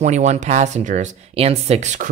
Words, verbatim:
twenty-one passengers, and six crew.